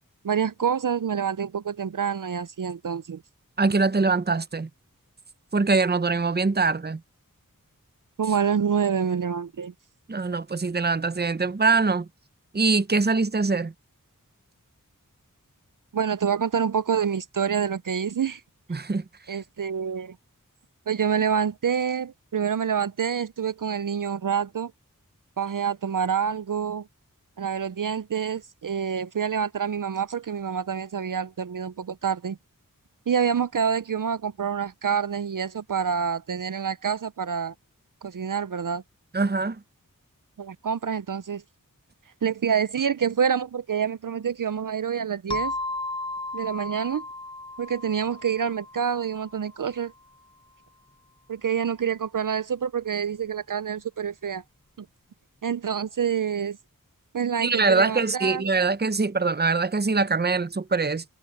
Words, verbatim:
varias cosas, me levanté un poco temprano y así entonces, ¿A qué hora te levantaste? Porque ayer nos dormimos bien tarde. como a las nueve me levanté. No, no, pues sí te levantaste bien temprano. ¿Y qué saliste a hacer? Bueno, te voy a contar un poco de mi historia, de lo que hice. Este, pues yo me levanté, primero me levanté, estuve con el niño un rato, bajé a tomar algo, a lavar los dientes, eh, fui a levantar a mi mamá porque mi mamá también se había dormido un poco tarde. Y habíamos quedado de que íbamos a comprar unas carnes y eso para tener en la casa para cocinar, ¿verdad? Ajá. Con las compras, entonces le fui a decir que fuéramos porque ella me prometió que íbamos a ir hoy a las diez de la mañana porque teníamos que ir al mercado y un montón de cosas, porque ella no quería comprarla del súper porque dice que la carne del súper es fea. Entonces, pues la Sí, la intenté verdad es que sí, levantar. la verdad es que sí, perdón, la verdad es que sí, la carne del súper es